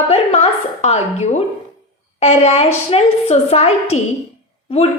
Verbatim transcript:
Habermas argued a rational society would